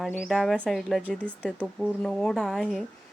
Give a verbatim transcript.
आणि डाव्या साईडला जे दिसते तो पूर्ण ओढा आहे.